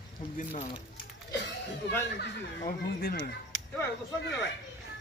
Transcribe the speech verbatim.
Không tin nào. Không tin rồi.